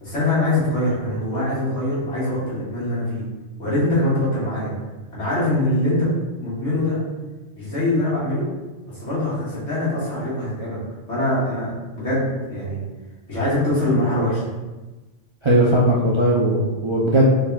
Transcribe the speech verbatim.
بس انا فعلا عايز اتغير، انا من جوايا عايز اتغير وعايز ابطل الادمان اللي انا فيه. ويا ريت انت كمان تبطل معايا. انا عارف ان اللي انت مدمنه ده مش زي اللي انا بعمله، بس برضه صدقني هتأثر عليك وهتتعبك. فانا انا بجد يعني مش عايزك توصل لمرحله وحشه. ايوه فاهمك والله، و- وبجد